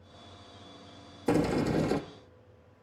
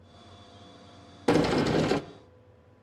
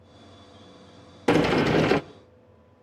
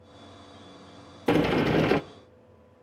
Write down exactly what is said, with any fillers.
(no speech)